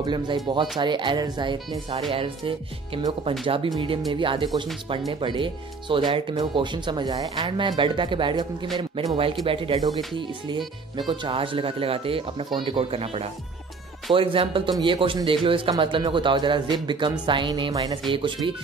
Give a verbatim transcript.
Problems आई, बहुत सारे errors आए, इतने सारे एरर्स थे कि मेरे को पंजाबी मीडियम में भी आधे क्वेश्चंस पढ़ने पड़े सो दैट कि मेरे को क्वेश्चन समझ आए। एंड मैं बेड पे आके बैठ गया क्योंकि मेरे मेरे मोबाइल की बैटरी डेड हो गई थी, इसलिए मेरे को चार्ज लगाते लगाते अपना फ़ोन रिकॉर्ड करना पड़ा। फॉर एग्जाम्पल तुम ये क्वेश्चन देख लो, इसका मतलब मेरे को बताओ जरा, जिप बिकम साइन ए माइनस ए कुछ भी।